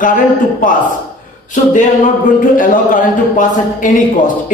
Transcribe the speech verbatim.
current to pass. So they are not going to allow current to pass at any cost.